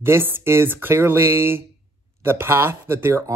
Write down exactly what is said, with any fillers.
This is clearly the path that they're on.